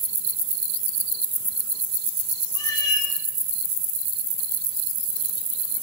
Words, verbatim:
(no speech)